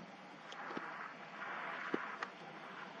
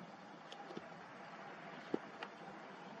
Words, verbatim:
(no speech)